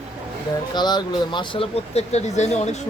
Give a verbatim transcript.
কালারগুলো মাশাআল্লাহ প্রত্যেকটা ডিজাইনে অনেক